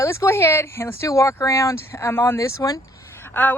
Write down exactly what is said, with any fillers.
Let's go ahead and let's do a walk around um, on this one. Uh,